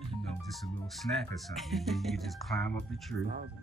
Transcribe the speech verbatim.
you know, just a little snack or something. And then you just climb up the tree.